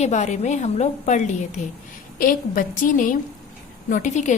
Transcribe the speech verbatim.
के बारे में हम लोग पढ़ लिए थे। एक बच्ची ने नोटिफिकेशन